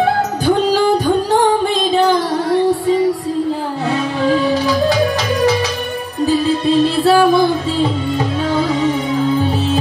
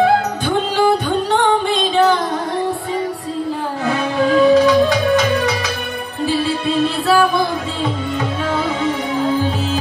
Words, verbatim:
धन्य धन्य मेरा सिलसिला दिल्ली निजामुद्दीन।